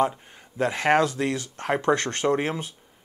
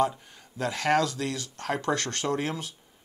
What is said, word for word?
that has these high pressure sodiums,